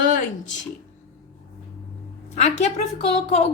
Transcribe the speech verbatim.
Aqui a prof colocou